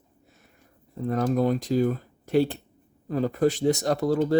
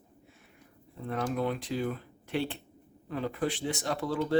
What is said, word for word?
And then I'm going to take, I'm going to push this up a little bit.